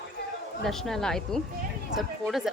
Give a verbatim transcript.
ದರ್ಶನ ಎಲ್ಲ ಆಯಿತು. ಸ್ವಲ್ಪ ಫೋಟೋಸ್